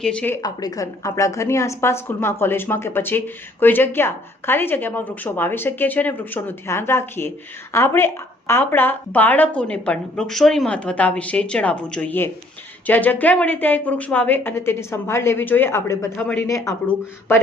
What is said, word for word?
કે છે આપણે ઘર આપણા ઘરની આસપાસ સ્કૂલમાં કોલેજમાં કે પછી કોઈ જગ્યા ખાલી જગ્યામાં વૃક્ષો વાવી શકીએ છીએ અને વૃક્ષોનું ધ્યાન રાખીએ. આપણે આપણા બાળકોને પણ વૃક્ષોની મહત્વતા વિશે જણાવવું જોઈએ. જ્યાં જગ્યા મળે ત્યાં એક વૃક્ષ વાવે અને તેની સંભાળ લેવી જોઈએ. આપણે બધા મળીને આપણું